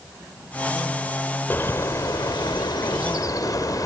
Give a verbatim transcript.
Great.